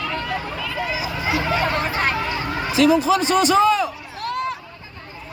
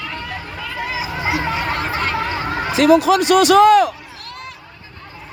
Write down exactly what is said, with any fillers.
สีมงคลสู้ๆ